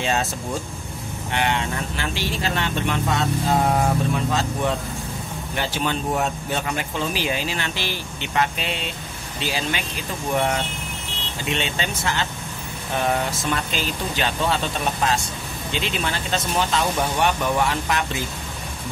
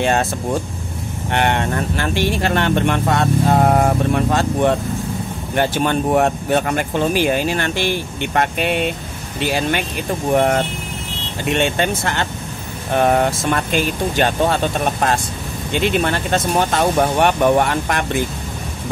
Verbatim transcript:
saya sebut. Uh, nanti ini karena bermanfaat uh, bermanfaat buat nggak cuman buat welcome leg follow me ya, ini nanti dipakai di N M A X itu buat delay time saat uh, smart key itu jatuh atau terlepas. Jadi dimana kita semua tahu bahwa bawaan pabrik